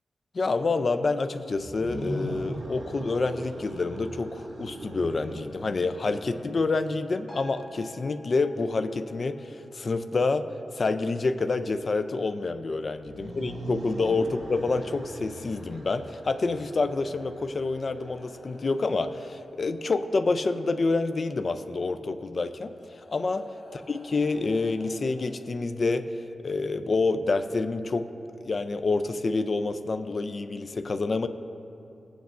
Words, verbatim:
Ya, valla ben açıkçası, eee, okul öğrencilik yıllarımda çok uslu bir öğrenciydim. Hani, hareketli bir öğrenciydim ama kesinlikle bu hareketimi sınıfta sergileyecek kadar cesareti olmayan bir öğrenciydim. Hele ilkokulda, ortaokulda falan çok sessizdim ben. Ha, teneffüste arkadaşlarımla koşar oynardım, onda sıkıntı yok ama, eee, çok da başarılı da bir öğrenci değildim aslında ortaokuldayken. Ama tabii ki, eee, liseye geçtiğimizde, eee, o derslerimin çok, yani orta seviyede olmasından dolayı iyi bir lise kazanama